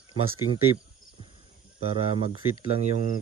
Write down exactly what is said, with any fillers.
masking tape para mag-fit lang yung